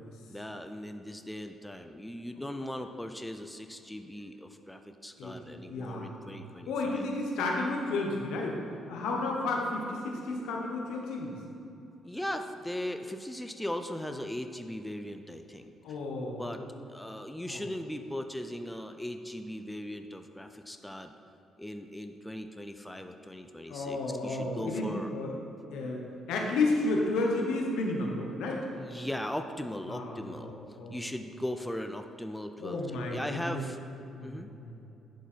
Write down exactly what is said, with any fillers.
Yeah, in, in this day and time, you, you don't want to purchase a six G B of graphics card anymore in Yeah. Oh, it is, twenty twenty-five. it is starting with twelve G B, right? How now for fifty sixty is coming with twelve G Bs? Yeah, the fifty sixty also has a eight G B variant, I think. But Oh, uh, you shouldn't be purchasing a eight G B variant of graphics card in, in twenty twenty-five or twenty twenty-six. You should oh, oh. go It for, is uh, uh, at least twelve G B is minimum, right? yeah, optimal, optimal. You Oh, should go for an optimal oh twelve G B. I my have. goodness. Mhm.